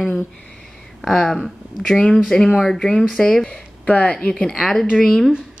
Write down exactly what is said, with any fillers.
any um, dreams, any more dreams saved. But you can add a dream